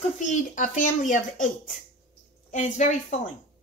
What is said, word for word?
could feed a family of eight, and it's very filling.